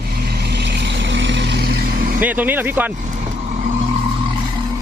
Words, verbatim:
นี่ตรงนี้แหละพี่กรณ์